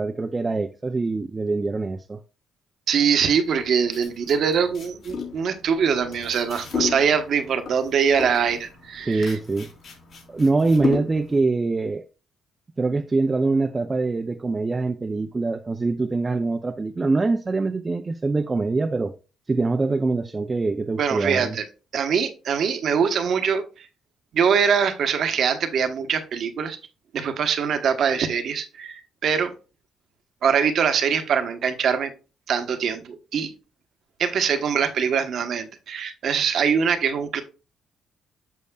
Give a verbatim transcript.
creo que era Exos y le vendieron eso. Sí, sí, porque el dealer era un, un estúpido también, o sea, no, no sabía ni por dónde iba la vaina. Sí, sí. No, imagínate que creo que estoy entrando en una etapa de, de comedias en películas. No sé si tú tengas alguna otra película. No necesariamente tiene que ser de comedia, pero si tienes otra recomendación que, que te Bueno, gustaría ver. fíjate, a mí, a mí me gusta mucho, yo era de las personas que antes veía muchas películas, después pasé una etapa de series, pero ahora evito las series para no engancharme tanto tiempo y empecé con las películas nuevamente. Entonces hay una que es un